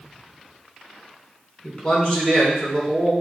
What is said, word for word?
He plunged it in for the whole